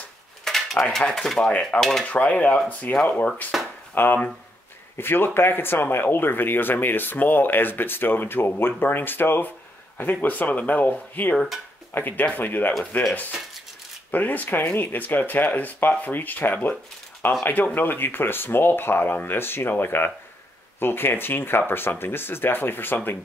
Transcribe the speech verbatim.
I had to buy it. I want to try it out and see how it works. Um, if you look back at some of my older videos, I made a small Esbit stove into a wood-burning stove. I think with some of the metal here, I could definitely do that with this. But it is kind of neat. It's got a, ta a spot for each tablet. Um, I don't know that you'd put a small pot on this, you know, like a little canteen cup or something. This is definitely for something